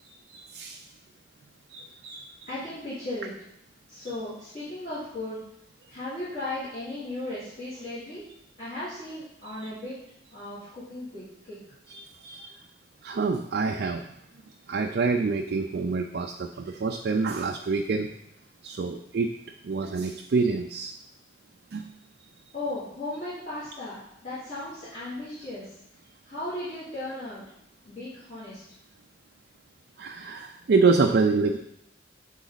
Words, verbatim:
I can picture it. So, speaking of food, have you tried any new recipes lately? I have seen on a bit of cooking quick kick. Huh, I have. I tried making homemade pasta for the first time last weekend, so it was an experience. Oh, homemade pasta. That sounds ambitious. How did you turn out? Be honest. It was surprisingly